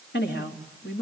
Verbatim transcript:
Anyhow, we